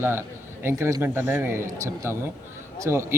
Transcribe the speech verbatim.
అలా ఎంకరేజ్మెంట్ అనేది చెప్తాము. సో